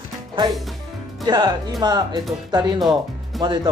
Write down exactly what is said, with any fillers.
はい、じゃあ今、えっと、ふたりの混ぜた